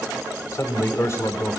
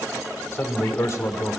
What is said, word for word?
Suddenly Ursula broke